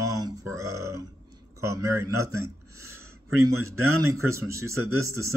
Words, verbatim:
song for uh, called Married Nothing, pretty much downing Christmas. She said this December